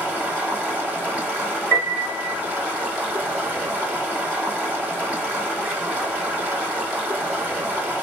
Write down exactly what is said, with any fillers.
(no speech)